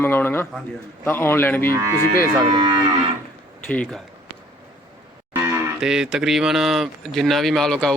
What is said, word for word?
ਮੰਗਾਉਣੀਆਂ ਤਾਂ ਆਨਲਾਈਨ ਵੀ ਤੁਸੀਂ ਭੇਜ ਸਕਦੇ ਹੋ। ਠੀਕ ਆ। ਤੇ ਤਕਰੀਬਨ ਜਿੰਨਾ ਵੀ ਮਾਲ ਵਿਕਾਊ